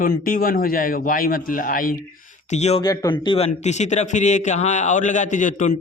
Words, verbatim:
Twenty one हो जाएगा, Y मतलब आई, तो ये हो गया ट्वेंटी वन। इसी तरह फिर एक यहाँ और लगाते जो ट्वेंटी